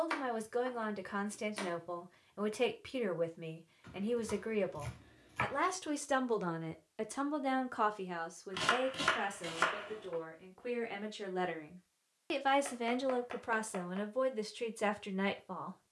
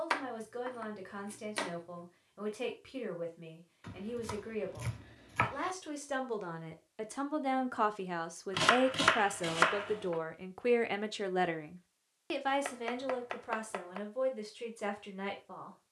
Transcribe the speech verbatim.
told him I was going on to Constantinople and would take Peter with me, and he was agreeable. At last we stumbled on it, a tumble-down coffee-house with A. Caprasso above the door in queer amateur lettering. I advised Evangelo Caprasso and avoid the streets after nightfall.